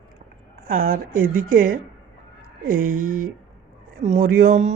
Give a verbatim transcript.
আর এদিকে এই মরিয়ম